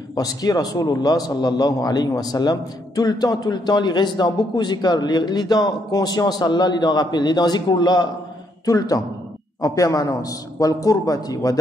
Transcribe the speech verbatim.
Parce que Rasulullah sallallahu alayhi wa sallam, tout le temps, tout le temps, il reste dans beaucoup de zikr, il est dans conscience Allah, il est dans rappel, il est dans zikrullah, tout le temps, en permanence. Wal qurbati wa